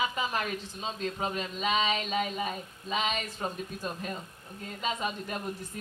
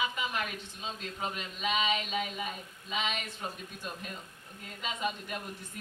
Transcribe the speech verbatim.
After marriage, it will not be a problem. Lie, lie, lie. Lies from the pit of hell. Okay, that's how the devil deceives.